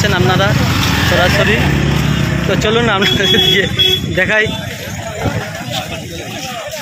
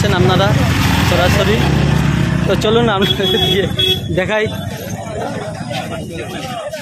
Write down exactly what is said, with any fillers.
আপনারা সরাসরি। তো চলুন আপনাদের দিয়ে দেখাই।